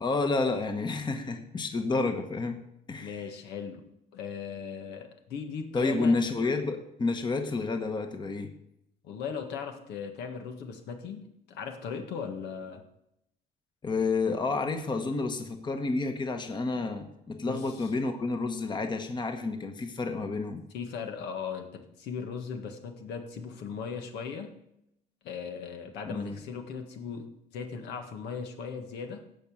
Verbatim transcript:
اه لا لا يعني مش للدرجة فاهم. ماشي حلو. آه دي دي طيب طالما. والنشويات بقى، النشويات في الغداء بقى تبقى ايه؟ والله لو تعرف ت- تعمل رز بسمتي، عارف طريقته ولا؟ اه آه، عارفها اظن، بس فكرني بيها كده عشان انا متلخبط ما بص، بينه وبين الرز العادي، عشان انا عارف ان كان في فرق ما بينهم. في فرق. اه انت بتسيب الرز البسمتي ده تسيبه في المية شوية. آه بعد ما امم. تغسله كده تسيبه زي تنقعه في المية شوية زيادة.